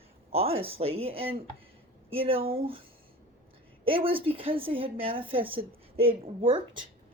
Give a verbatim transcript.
honestly. And, you know, it was because they had manifested, they had worked